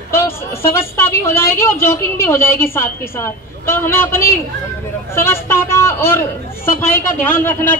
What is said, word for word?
तो स्वच्छता भी हो जाएगी और जॉगिंग भी हो जाएगी साथ के साथ। तो हमें अपनी स्वच्छता का और सफाई का ध्यान रखना